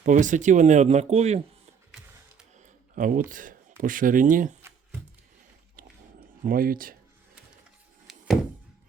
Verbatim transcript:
По висоті вони однакові, а от по ширині мають